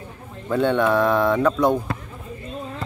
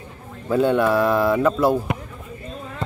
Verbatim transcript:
Bên đây là nắp lu.